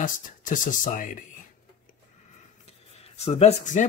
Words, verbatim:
to society. So the best example